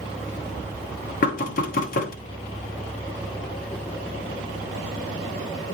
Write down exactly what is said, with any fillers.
(no speech)